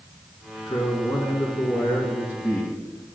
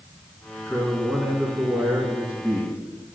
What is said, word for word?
Trail one end of the wire is B.